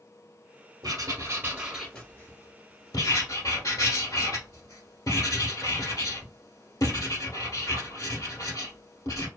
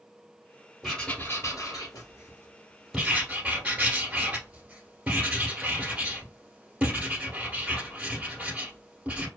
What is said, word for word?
(no speech)